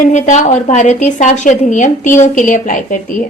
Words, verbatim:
संहिता और भारतीय साक्ष्य अधिनियम तीनों के लिए अप्लाई करती है।